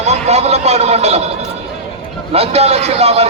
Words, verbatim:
బాబులపాడు మండలం నంద్యాల జిల్లా